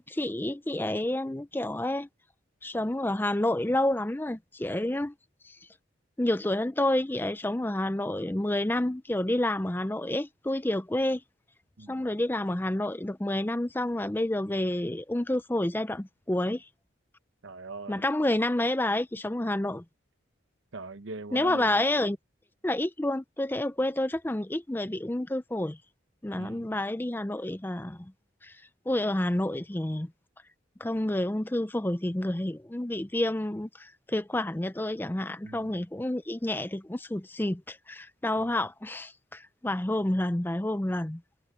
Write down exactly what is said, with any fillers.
chị chị ấy um, kiểu ấy sống ở Hà Nội lâu lắm rồi, chị ấy um, nhiều tuổi hơn tôi, chị ấy sống ở Hà Nội mười năm, kiểu đi làm ở Hà Nội ấy, tôi thì ở quê, xong rồi đi làm ở Hà Nội được mười năm, xong rồi bây giờ về ung thư phổi giai đoạn cuối, Trời mà ơi, trong mười năm ấy bà ấy chỉ sống ở Hà Nội. trời ghê Nếu quá mà bà luôn. ấy ở rất là ít luôn, tôi thấy ở quê tôi rất là ít người bị ung thư phổi, mà Ừ. bà ấy đi Hà Nội là ui, ở Hà Nội thì không người ung thư phổi thì người cũng bị viêm phế quản như tôi chẳng hạn, Ừ. không thì cũng nhẹ thì cũng sụt xịt đau họng vài hôm lần vài hôm lần.